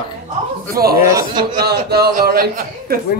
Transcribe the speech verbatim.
Oh! Yes. That was alright.